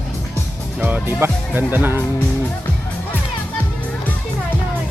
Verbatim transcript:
Oh, diba? Ganda ng